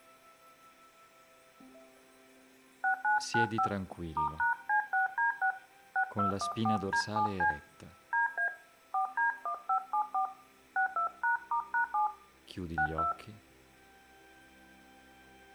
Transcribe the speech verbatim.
Siedi tranquillo, con la spina dorsale eretta. Chiudi gli occhi